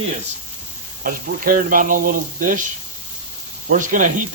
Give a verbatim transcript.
is. I just carried them out in a little dish. We're just going to heat